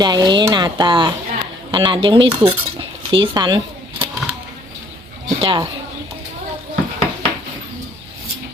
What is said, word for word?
ใจหน้าตาขนาดยังไม่สุกสีสันจ้ะ